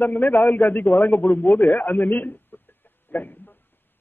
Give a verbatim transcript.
தண்டனை ராகுல் காந்திக்கு வழங்கப்படும் போது அந்த நீதி